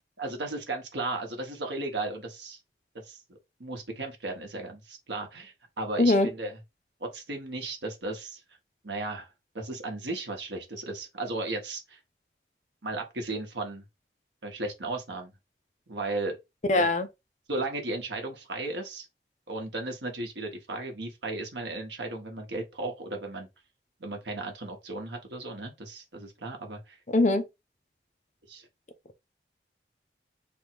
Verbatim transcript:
Also das ist ganz klar. Also das ist auch illegal und das, das muss bekämpft werden, ist ja ganz klar. Aber ich Mhm. finde trotzdem nicht, dass das, naja, dass es an sich was Schlechtes ist. Also jetzt mal abgesehen von äh, schlechten Ausnahmen. Weil äh, Ja. solange die Entscheidung frei ist, und dann ist natürlich wieder die Frage, wie frei ist meine Entscheidung, wenn man Geld braucht oder wenn man, wenn man keine anderen Optionen hat oder so, ne? Das, das ist klar, aber Mhm. ich